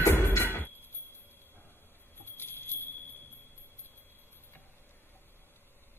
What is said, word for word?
(no speech)